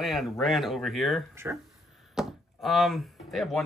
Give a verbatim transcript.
And ran over here. Sure. Um, they have one